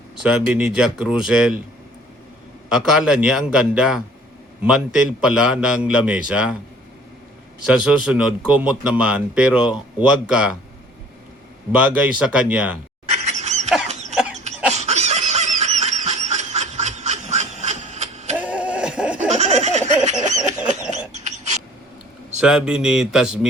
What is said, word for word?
Sabi ni Jack Russell, akala niya ang ganda, mantel pala ng lamesa. Sa susunod, kumot naman pero wag ka, bagay sa kanya. Sabi ni Tasmin,